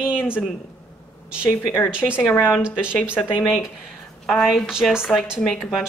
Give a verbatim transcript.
beans and shape or chasing around the shapes that they make. I just like to make a bunch